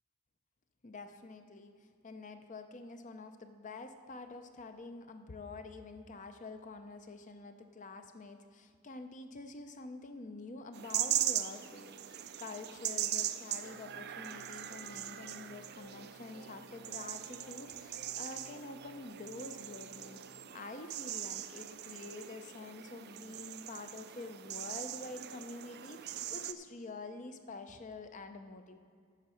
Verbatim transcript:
Definitely. And networking is one of the best part of studying abroad. Even casual conversation with the classmates can teaches you something new about your field, cultures, or career opportunities, and maintaining those connections after gratitude uh, can open doors globally. I feel like it creates a sense of being part of a worldwide community, which is really special and motivating.